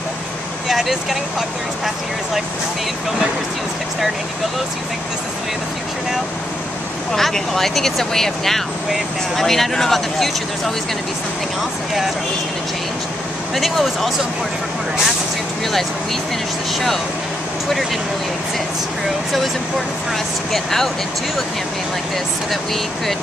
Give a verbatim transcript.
Yeah, it is getting popular these past years, like Canadian filmmakers use Kickstarter and Indiegogo. So you think this is the way of the future now? Well, well, I think it's a way of now. Way of now. I mean, I don't know about the future. There's always going to be something else, and yeah. things are always going to change. But I think what was also important for Corner Cast is you have to realize when we finished the show, Twitter didn't really exist. True. So it was important for us to get out and do a campaign like this so that we could